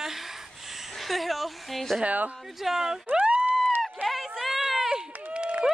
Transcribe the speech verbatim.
The hill. The hill. Good job. Woo! Casey!